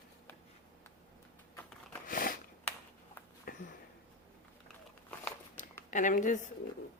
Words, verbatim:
And I'm just